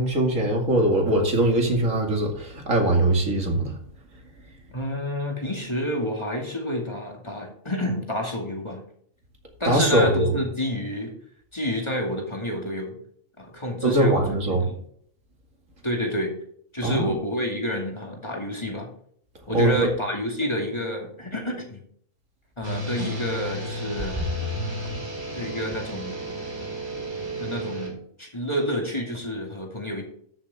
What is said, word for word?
休闲或者我我其中一个兴趣爱好就是爱玩游戏什么的。嗯，平时我还是会打打打手游吧，但打是呢，都手是基于基于在我的朋友都有啊控都在制下我玩的时候。才会打。对对对，就是我哦不会一个人啊、呃打游戏吧。我觉得哦，打游戏的一个呃的一个就是的一个那种的那种乐乐趣，就是和朋友